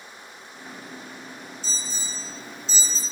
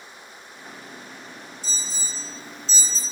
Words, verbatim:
(no speech)